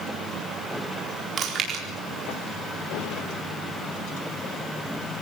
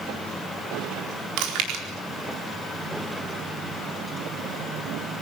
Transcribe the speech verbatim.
(no speech)